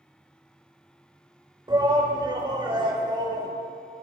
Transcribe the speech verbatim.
From your